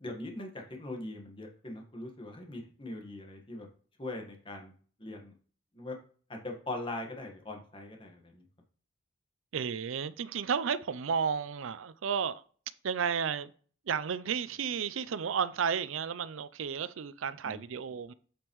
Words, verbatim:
เดี๋ยวนี้เนื่องจากเทคโนโลยีมันเยอะขึ้นเนาะคุณรู้สึกว่าเฮ้ยมีเทคโนโลยีอะไรที่แบบช่วยในการเรียนว่าอาจจะออนไลน์ก็ได้หรือ on-site ก็ได้อะไรงี้ครับเอ๋จริงๆถ้าให้ผมมองอะก็ยังไงอะอย่างหนึ่งที่ที่ที่สมมุติ on-site อย่างเงี้ยแล้วมันโอเคก็คือการถ่ายวิดีโอ